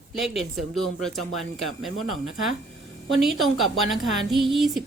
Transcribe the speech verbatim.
เลขเด่นเสริมดวงประจำวันกับแม่มดหน่องนะคะวันนี้ตรงกับวันอังคารที่ยี่สิบ